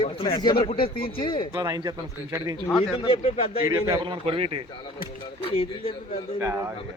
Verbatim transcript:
footage తీయించి